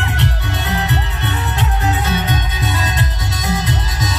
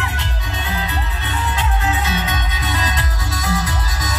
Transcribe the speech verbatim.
(no speech)